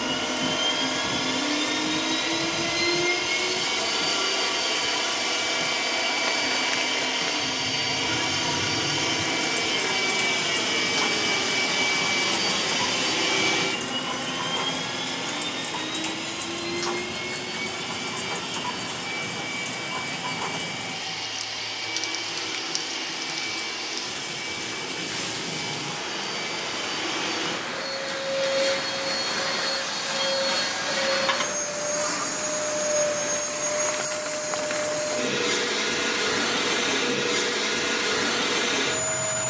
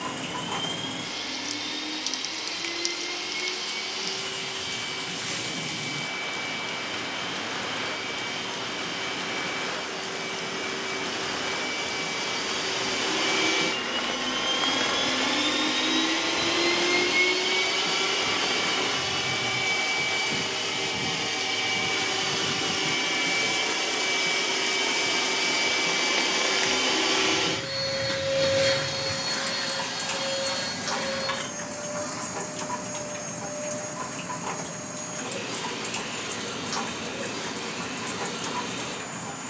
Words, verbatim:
(no speech)